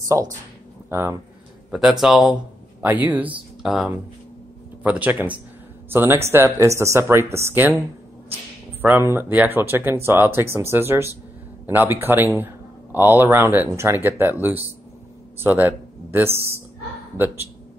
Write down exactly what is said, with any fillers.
salt. Um, but that's all I use um, for the chickens. So the next step is to separate the skin from the actual chicken. So I'll take some scissors and I'll be cutting all around it and trying to get that loose so that this, the